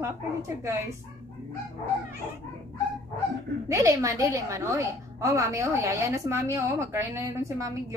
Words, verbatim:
Happy siya guys. Dili man, dili man. Oy. Oh, mami, oh. Yaya na si mami, oh. Magkain na lang si mami.